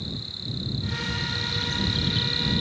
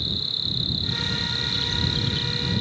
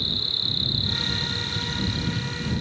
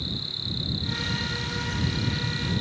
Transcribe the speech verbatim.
(no speech)